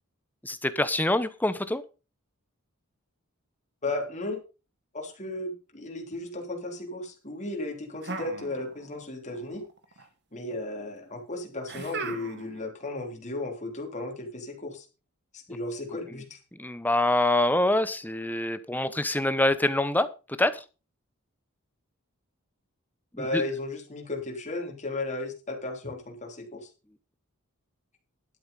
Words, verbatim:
C'était pertinent du coup comme photo? Bah, non, parce qu'il était juste en train de faire ses courses. Oui, elle a été candidate, heu, à la présidence aux États-Unis, mais heu, en quoi c'est pertinent de de la prendre en vidéo, en photo pendant qu'elle fait ses courses? C genre, c'est quoi le but? Mmh, ben, ouais, ouais, c'est pour montrer que c'est une américaine lambda, peut-être? Bah, Dé ils ont juste mis comme caption: «Kamala Harris aperçue en train de faire ses courses».